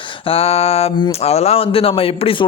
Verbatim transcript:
அதெல்லாம் வந்து நம்ம எப்படி சொல்